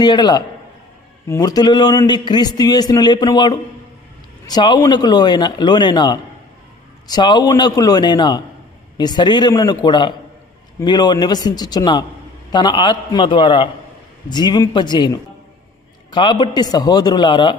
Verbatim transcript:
ఎడల మృతులలో నుండి క్రీస్తు యేసును లేపినవాడు చావునకు లోనైనా లోనైనా చావునకు లోనైనా మీ శరీరములను కూడా మీలో నివసించుచున్న తన ఆత్మ ద్వారా జీవింపజేయును. కాబట్టి సహోదరులారా,